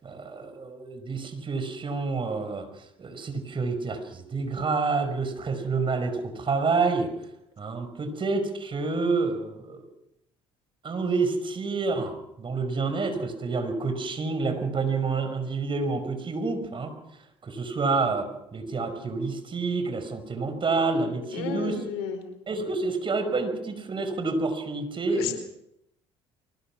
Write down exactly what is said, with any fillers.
euh, des situations euh, sécuritaires qui se dégradent, le stress, le mal-être au travail, hein, peut-être que euh, investir dans le bien-être, c'est-à-dire le coaching, l'accompagnement individuel ou en petits groupes, hein, que ce soit les thérapies holistiques, la santé mentale, la médecine douce, est-ce que c'est ce qu'il n'y aurait pas une petite fenêtre d'opportunité